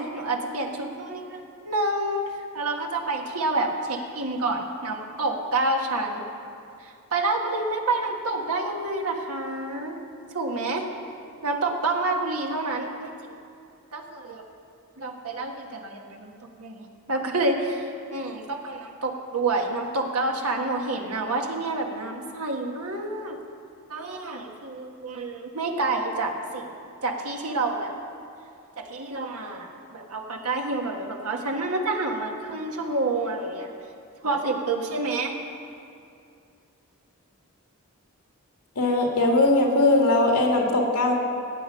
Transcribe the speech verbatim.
อาจจะเปลี่ยนชุดนิดนึงแล้วเราก็จะไปเที่ยวแบบเช็คอินก่อนน้ำตกเก้าชั้นไปราชบุรีไม่ไปน้ำตกได้ยังไงล่ะคะถูกไหมน้ำตกต้องราชบุรีเท่านั้นก็คือเราไปราชบุรีแต่เราอยากไปน้ำตกยังไงเราก็เลยอืมต้องไปน้ำตกด้วยน้ำตกเก้าชั้นหนูเห็นนะว่าที่นี่แบบน้ำใสมากแล้วอย่างคือมันไม่ไกลจากสิ่งจากที่ที่เราแบบจากที่ที่เรามาแบบเอาปาก้าฮิลกับน้ำตกเก้าชั้นมันน่าจะห่างมาครึ่งชั่วโมงอะไรเงี้ยพอเสร็จปุ๊บใช่ไหมอย่าอย่าเพิ่งอย่าเพิ่งแล้วไอ้น้ำตกเก้า